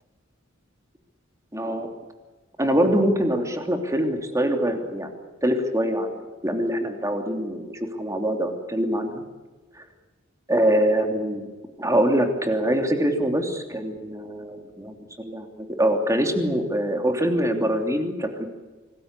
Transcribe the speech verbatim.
اه، انا برضو ممكن ارشح لك فيلم ستايله غير يعني مختلف شويه عن الافلام اللي احنا متعودين نشوفها مع بعض او نتكلم عنها. آم، هقول لك، آه، عايز افتكر اسمه بس كان، آه، اللهم صل على النبي. اه كان اسمه، آه، هو فيلم برازيلي، كان